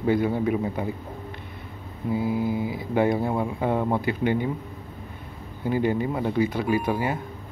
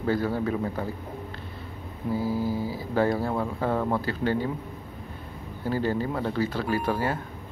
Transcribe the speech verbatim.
bezelnya biru metalik. Ini dialnya warna, uh, motif denim. Ini denim, ada glitter-glitternya.